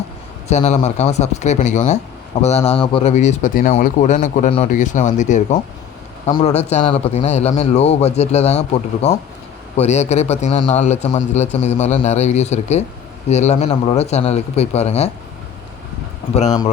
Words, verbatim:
சேனலை மறக்காமல் சப்ஸ்கிரைப் பண்ணிக்கோங்க. அப்போ தான் நாங்கள் போடுற வீடியோஸ் பார்த்திங்கன்னா உங்களுக்கு உடனுக்குடன் நோட்டிஃபிகேஷனில் வந்துகிட்டே இருக்கும். நம்மளோட சேனலில் பார்த்திங்கன்னா எல்லாமே லோ பட்ஜெட்டில் தாங்க போட்டுருக்கோம். ஒரு ஏக்கரே பார்த்திங்கன்னா நாலு லட்சம் அஞ்சு லட்சம் இது மாதிரிலாம் நிறைய வீடியோஸ் இருக்குது. இது எல்லாமே நம்மளோட சேனலுக்கு போய் பாருங்கள். அப்புறம் நம்மளோட